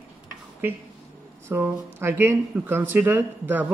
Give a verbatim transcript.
Okay, so again you consider the above